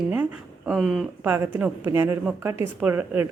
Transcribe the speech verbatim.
പിന്നെ പാകത്തിന് ഉപ്പ് ഞാനൊരു മുക്കാൽ ടീസ്പൂൺ